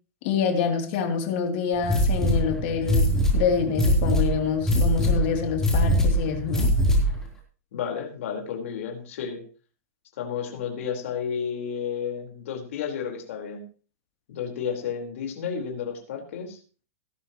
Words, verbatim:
Y allá nos quedamos unos días en el hotel de Disney, supongo, y vemos, vamos unos días en los parques y eso, ¿no? Vale, vale, pues muy bien, sí. Estamos unos días ahí, eh, dos días yo creo que está bien. Dos días en Disney viendo los parques